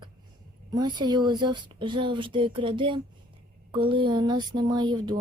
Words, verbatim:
Мася його завжди краде, коли нас немає вдома.